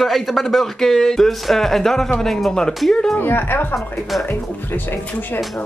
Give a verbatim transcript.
eten bij de Burger King. Dus, uh, en daarna gaan we denk ik nog naar de pier dan. Ja, en we gaan nog even, even opfrissen, even douchen en zo.